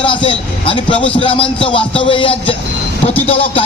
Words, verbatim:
असेल आणि प्रभू श्रीरामांचं वास्तव्य या पृथ्वीतलावर